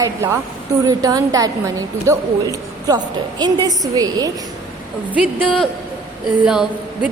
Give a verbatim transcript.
peddler to return that money to the old crofter. In this way, with the love, with